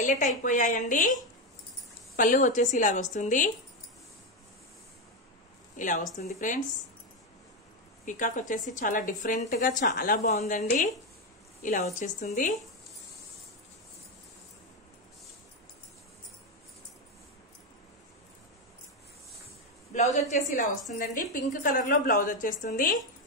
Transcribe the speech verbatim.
Highlight అయిపోయాయండి. పళ్ళు వచ్చేసి ఇలా వస్తుంది, ఇలా వస్తుంది ఫ్రెండ్స్. పికాక్ వచ్చేసి చాలా డిఫరెంట్ గా చాలా బాగుందండి. ఇలా వచ్చేస్తుంది. బ్లౌజ్ వచ్చేసి ఇలా వస్తుందండి. పింక్ కలర్ లో బ్లౌజ్ వచ్చేస్తుంది.